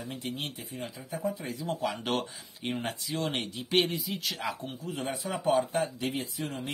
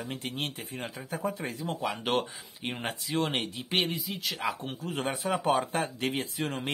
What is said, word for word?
niente fino al trentaquattresimo, quando in un'azione di Perisic ha concluso verso la porta, deviazione o